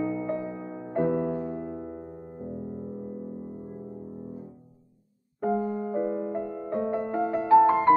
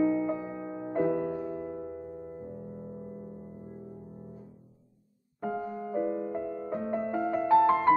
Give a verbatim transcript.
(no speech)